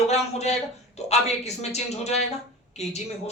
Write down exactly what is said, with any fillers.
Kilogram हो जाएगा। तो अब ये किस में चेंज हो जाएगा, केजी में हो